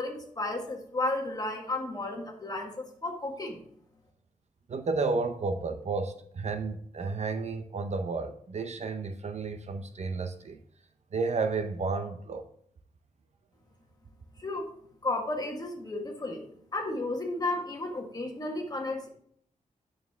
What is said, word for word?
spices while relying on modern appliances for cooking. Look at the old copper post hand, hanging on the wall. They shine differently from stainless steel. They have a warm glow. True, copper ages beautifully, and using them even occasionally connects